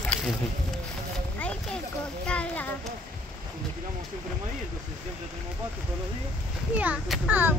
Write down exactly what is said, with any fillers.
Hay que cortarla. Si lo tiramos siempre maíz, entonces siempre tenemos pasto todos los días. Mira, ah,